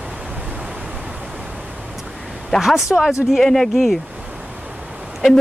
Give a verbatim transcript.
Da hast du also die Energie.